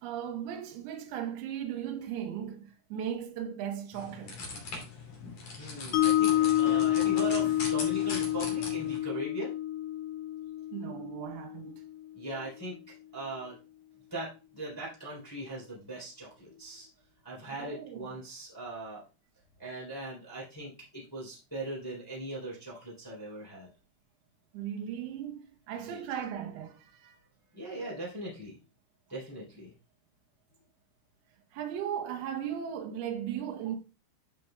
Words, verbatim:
Uh, which which country do you think makes the best chocolate? Hmm, I think. Uh, have you heard of Dominican Republic in the Caribbean? No, I haven't. Yeah, I think uh, that, that that country has the best chocolates. I've had it Oh, once, uh, and and I think it was better than any other chocolates I've ever had. really? I should try Yes. that then. Yeah, yeah, definitely, definitely. Have you have you like do you